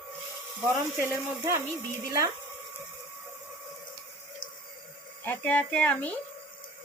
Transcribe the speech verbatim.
গরম তেলের মধ্যে আমি দিয়ে দিলাম একে একে আমি